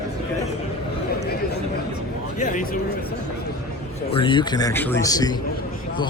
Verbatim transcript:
Yeah, he's over there. Where you can actually see the